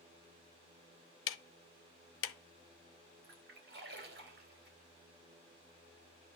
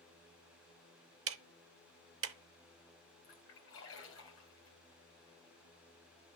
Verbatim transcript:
(no speech)